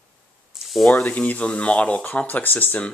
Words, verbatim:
Or they can even model complex system